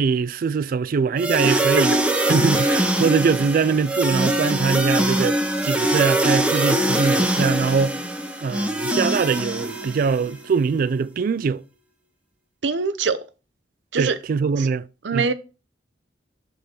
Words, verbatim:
你试试手气玩一下也可以，或者就只是在那边住，然后观察一下这个景色啊，在附近吃美食啊，然后嗯，加拿大的有比较著名的这个冰酒，冰酒就是听说过没有？没。